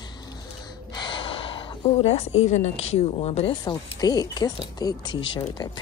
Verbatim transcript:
Oh, that's even a cute one, but it's so thick. It's a thick t-shirt. That